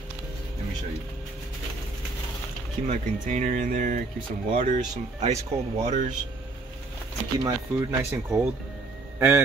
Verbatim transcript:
Let me show you. Keep my container in there, keep some waters, some ice cold waters to keep my food nice and cold. And